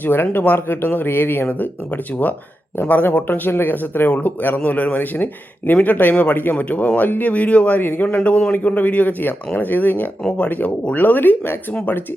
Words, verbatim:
രണ്ട് മാർക്ക് കിട്ടുന്ന ഒരു ഏരിയയാണിത്, പഠിച്ചു പോവുക. ഞാൻ പറഞ്ഞ പൊട്ടൻഷ്യലിൻ്റെ കേസ് ഇത്രയേ ഉള്ളൂ, ഇറന്നുമില്ല. ഒരു മനുഷ്യന് ലിമിറ്റഡ് ടൈമേ പഠിക്കാൻ പറ്റും. അപ്പോൾ വലിയ വീഡിയോ വാരി എനിക്കൊണ്ട് രണ്ട് മൂന്ന് മണിക്കൂറിൻ്റെ വീഡിയോ ഒക്കെ ചെയ്യാം. അങ്ങനെ ചെയ്ത് കഴിഞ്ഞാൽ നമുക്ക് പഠിക്കാം. ഉള്ളതിൽ മാക്സിമം പഠിച്ച്